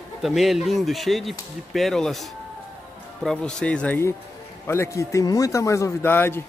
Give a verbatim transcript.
Também é lindo, cheio de, de pérolas para vocês aí. Olha aqui, tem muita mais novidade.